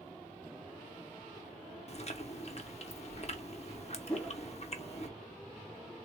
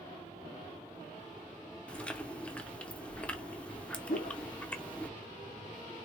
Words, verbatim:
(no speech)